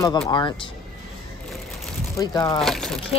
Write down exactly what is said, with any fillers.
Some of them aren't. We got some